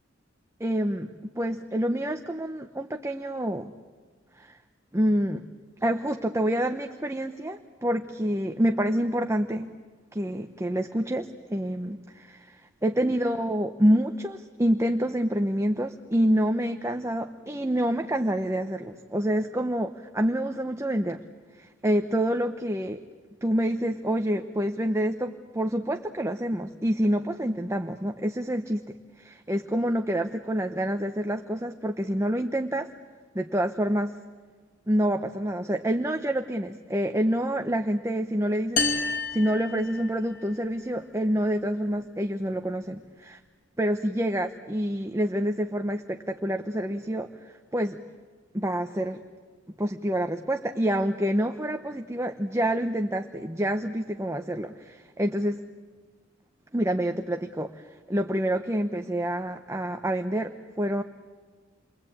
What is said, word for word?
Em, pues lo mío es como un, un pequeño, mm, ah, justo te voy a dar mi experiencia porque me parece importante que, que la escuches. Em, he tenido muchos intentos de emprendimientos y no me he cansado y no me cansaré de hacerlos. O sea, es como, a mí me gusta mucho vender. Eh, todo lo que tú me dices, oye, puedes vender esto, por supuesto que lo hacemos. Y si no, pues lo intentamos, ¿no? Ese es el chiste. Es como no quedarse con las ganas de hacer las cosas, porque si no lo intentas, de todas formas no va a pasar nada. O sea, el no ya lo tienes. Eh, el no, la gente, si no le dices, si no le ofreces un producto, un servicio, el no de todas formas ellos no lo conocen. Pero si llegas y les vendes de forma espectacular tu servicio, pues va a ser positiva la respuesta. Y aunque no fuera positiva, ya lo intentaste, ya supiste cómo hacerlo. Entonces, mírame, yo te platico. Lo primero que empecé a, a, a vender fueron